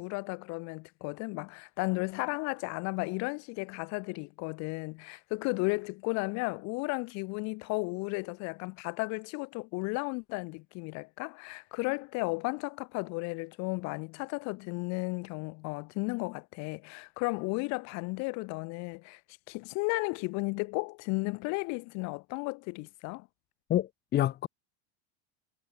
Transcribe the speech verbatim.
우울하다 그러면 듣거든. 막, 난 널 사랑하지 않아. 막 이런 식의 가사들이 있거든. 그래서 그 노래 듣고 나면 우울한 기분이 더 우울해져서 약간 바닥을 치고 좀 올라온다는 느낌이랄까? 그럴 때 어반자카파 노래를 좀 많이 찾아서 듣는 경, 어, 듣는 것 같아. 그럼 오히려 반대로 너는 시- 신나는 기분일 때 꼭 듣는 플레이리스트는 어떤 것들이 있어? 어? 약간